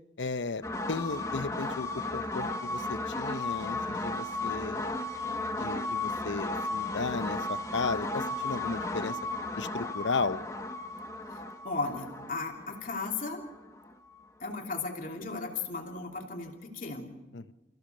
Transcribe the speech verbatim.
Eh, tem de repente o o conforto que você tinha antes de você de de você se mudar, né, sua casa, tá sentindo alguma diferença estrutural? Olha, a a casa é uma casa grande, eu era acostumada num apartamento pequeno. Uhum.